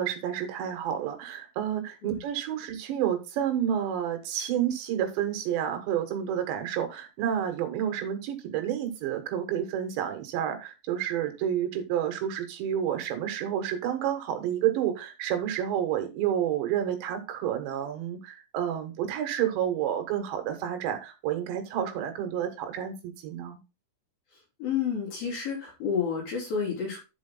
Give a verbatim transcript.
实在是太好了。呃，你对舒适区有这么清晰的分析啊，会有这么多的感受，那有没有什么具体的例子，可不可以分享一下儿？就是对于这个舒适区，我什么时候是刚刚好的一个度，什么时候我又认为它可能，呃，不太适合我更好的发展，我应该跳出来更多地挑战自己呢？嗯，其实我之所以对舒